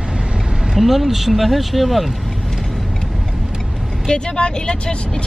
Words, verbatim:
Bunların dışında her şey var. Gece ben ilaç